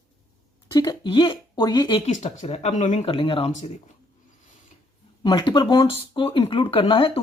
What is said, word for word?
ठीक है, ये और ये एक ही स्ट्रक्चर है। अब नेमिंग कर लेंगे आराम से। देखो, मल्टीपल बॉन्ड्स को इंक्लूड करना है तो